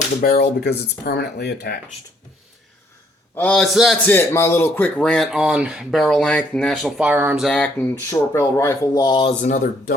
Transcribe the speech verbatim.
the barrel because it's permanently attached. Uh, so that's it, my little quick rant on barrel length, National Firearms Act, and short barrel rifle laws and other dumb